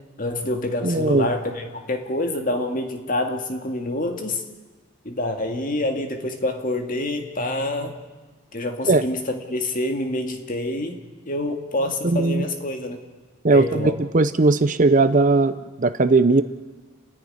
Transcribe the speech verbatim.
antes de eu pegar o celular, pegar qualquer coisa, dar uma meditada uns cinco minutos, e daí, ali, depois que eu acordei, pá, que eu já consegui me É, estabelecer, me meditei, eu posso fazer também, minhas coisas, né? é, E eu aí, tá também, bom? depois que você chegar da, da academia,